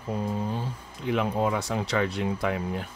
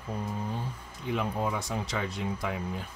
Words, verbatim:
kung ilang oras ang charging time niya.